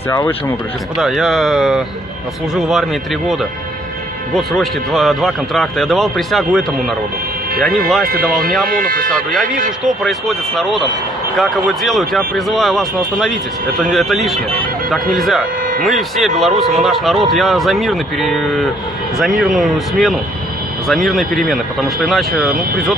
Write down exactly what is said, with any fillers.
А вы чему пришли? Господа, я служил в армии три года. Год срочки, два, два контракта. Я давал присягу этому народу. Я не власти давал, не ОМОНу присягу. Я вижу, что происходит с народом, как его делают. Я призываю вас, но остановитесь. Это, это лишнее. Так нельзя. Мы все белорусы, мы наш народ. Я за, мирный, за мирную смену, за мирные перемены. Потому что иначе ну, придет